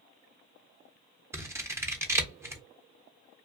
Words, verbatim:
(no speech)